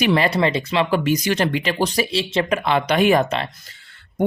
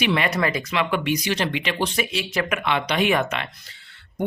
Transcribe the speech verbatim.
सी mathematics में आपका B C हो चाहे बी टेक, उससे एक चैप्टर आता ही आता है।